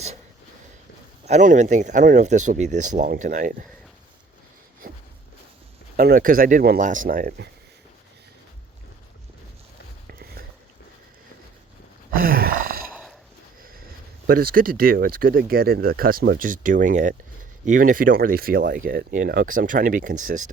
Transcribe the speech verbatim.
I don't even think, I don't know if this will be this long tonight. I don't know, because I did one last night. But it's good to do. It's good to get into the custom of just doing it, even if you don't really feel like it, you know, because I'm trying to be consistent.